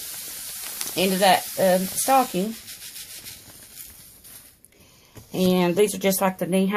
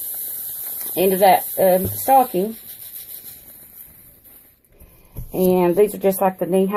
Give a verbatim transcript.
into that um, stocking. And these are just like the knee high.